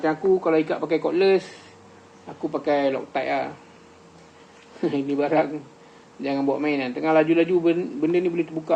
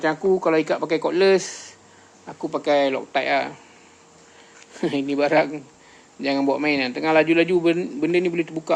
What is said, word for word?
Macam aku kalau ikat pakai cordless, aku pakai Loctite lah. Ini barang jangan buat main lah. Tengah laju-laju benda ni boleh terbuka.